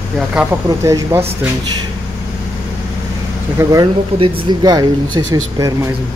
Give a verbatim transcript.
E a capa protege bastante. Só que agora eu não vou poder desligar ele. Não sei se eu espero mais um